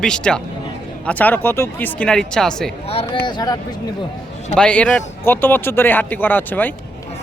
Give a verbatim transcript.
বিশটা। আচ্ছা, আরো কত পিস কেনার ইচ্ছা আছে? আর সাত আট পিস নিব ভাই। এরা কত বছর ধরে হাটটি করা হচ্ছে ভাই?